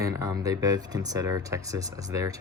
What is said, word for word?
and um, they both consider Texas as their